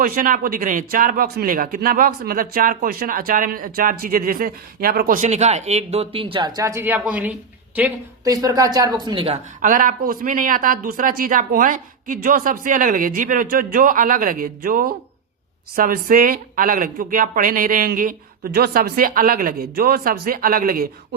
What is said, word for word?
Question आपको दिख रहे हैं, चार बॉक्स मिलेगा। कितना बॉक्स, मतलब चार क्वेश्चन, चार चार चीजें, जैसे यहाँ पर क्वेश्चन लिखा है एक दो तीन चार, चार चीजें आपको मिली, ठीक। तो इस प्रकार चार बॉक्स मिलेगा। अगर आपको उसमें नहीं आता, दूसरा चीज आपको है कि जो सबसे अलग लगे, जी पे बच्चों, जो अलग लगे, जो सबसे अलग लगे, क्योंकि आप पढ़े नहीं रहेंगे, तो जो सबसे अलग लगे, जो सबसे अलग लगे